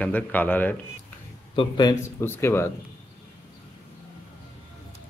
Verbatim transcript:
अंदर काला रेड। तो फ्रेंड्स उसके बाद